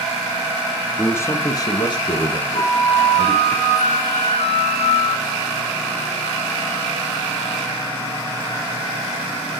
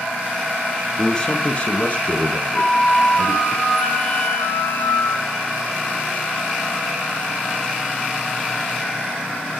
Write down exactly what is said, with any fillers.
There was something celestial about it, and it